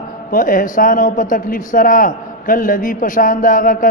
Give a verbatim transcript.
په احسان او په تکلیف سره کلذي پشان دا